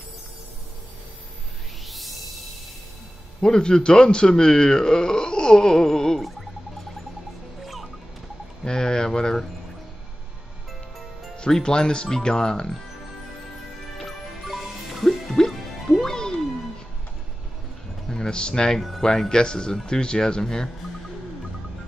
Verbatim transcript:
What have you done to me? Oh. Yeah, yeah, yeah, whatever. Three blindness be gone. I'm gonna snag, well, I guess, his enthusiasm here.